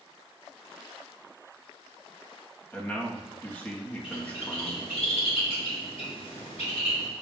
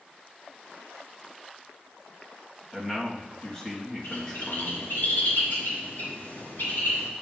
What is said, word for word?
And now you see Ethan's clone.